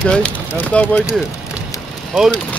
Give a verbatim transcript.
Okay, now stop right there. Hold it.